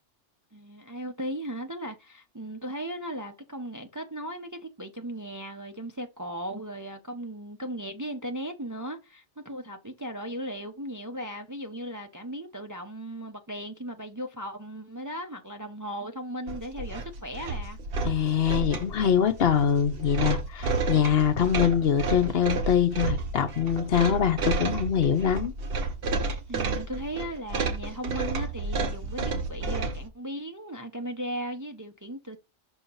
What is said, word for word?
À, IoT hả? Tức là ừm, tôi thấy nó là cái công nghệ kết nối mấy cái thiết bị trong nhà rồi trong xe cộ rồi à, công công nghiệp với internet nữa. Nó thu thập để trao đổi dữ liệu cũng nhiều bà. Ví dụ như là cảm biến tự động bật đèn khi mà bà vô phòng mới đó, hoặc là đồng hồ thông minh để theo dõi sức khỏe bà. À, vậy cũng hay quá trời. Vậy là nhà thông minh dựa trên IoT thì hoạt động sao á bà, tôi cũng không hiểu lắm. Ừ, tôi thấy á, là nhà thông minh á, thì dùng với thiết bị cảm biến, à, camera với điều khiển từ